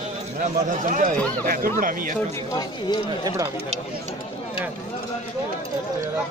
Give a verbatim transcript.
मैं माथा समझा है ये बड़ा भी है ये बड़ा भी है